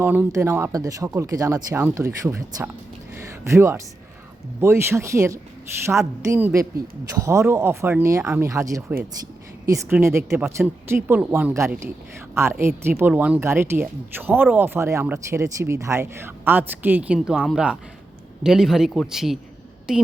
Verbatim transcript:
অনন্তে নাও আপনাদের সকলকে জানাচ্ছি আন্তরিক শুভেচ্ছা। ভিউয়ার্স, বৈশাখীর সাত দিন ব্যাপী ঝড়ো অফার নিয়ে আমি হাজির হয়েছি। স্ক্রিনে দেখতে পাচ্ছেন ট্রিপল ওয়ান গাড়িটি, আর এই ট্রিপল ওয়ান গাড়িটি ঝড়ো অফারে আমরা ছেড়েছি বিধায় আজকেই কিন্তু আমরা ডেলিভারি করছি